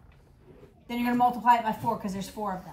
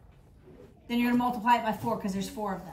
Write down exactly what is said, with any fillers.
Then you're gonna multiply it by four because there's four of them.